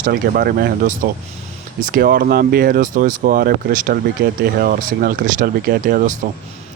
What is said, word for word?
Crystal के बारे में है दोस्तों। इसके और नाम भी है दोस्तों, इसको आर एफ क्रिस्टल भी कहते हैं और सिग्नल क्रिस्टल भी कहते हैं दोस्तों।